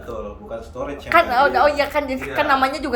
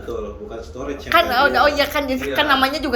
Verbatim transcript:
Betul, bukan storage yang kan oh, oh iya kan ya. Kan namanya juga